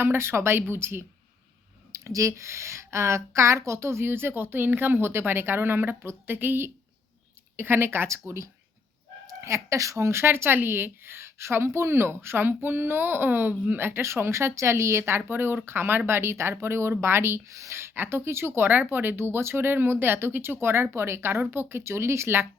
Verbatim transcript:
আমরা সবাই বুঝি যে কার কত ভিউজে কত ইনকাম হতে পারে, কারণ আমরা প্রত্যেকেই এখানে কাজ করি। একটা সংসার চালিয়ে সম্পূর্ণ সম্পূর্ণ একটা সংসার চালিয়ে তারপরে ওর খামার বাড়ি, তারপরে ওর বাড়ি, এত কিছু করার পরে দু বছরের মধ্যে এত কিছু করার পরে কারোর পক্ষে চল্লিশ লাখ